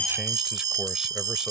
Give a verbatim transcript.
He changed his course ever so